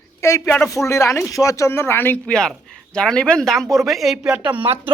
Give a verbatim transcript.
এই পেয়ারটা fully running সোয়াচন্দন running pair. যারা নেবেন দাম পড়বে এই পেয়ারটা মাত্র